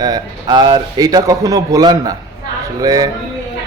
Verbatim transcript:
আর এইটা কখনো ভোলার না আসলে